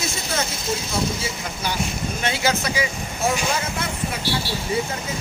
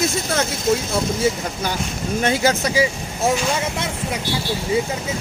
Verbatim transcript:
किसी तरह की कोई अप्रिय घटना नहीं घट सके और लगातार सुरक्षा को लेकर के